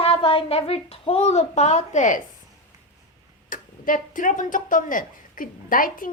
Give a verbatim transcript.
have I never told about this? 내가 들어본 적도 없는 그 나이팅